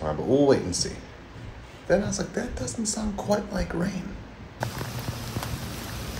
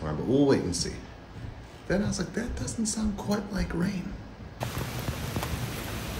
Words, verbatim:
All right, but we'll wait and see. Then I was like, that doesn't sound quite like rain.